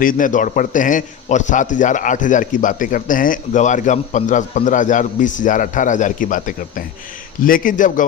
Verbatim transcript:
खरीदने दौड़ पड़ते हैं और सात हज़ार आठ हज़ार की बातें करते हैं। गवार गम पंद्रह पंद्रह हज़ार बीस हज़ार अठारह हज़ार की बातें करते हैं। लेकिन जब